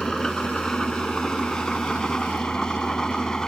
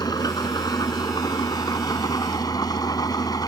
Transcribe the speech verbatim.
(no speech)